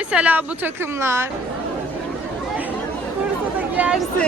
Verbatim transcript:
Mesela bu takımlar. Bursa'da giyersin.